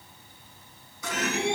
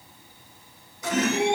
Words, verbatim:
(no speech)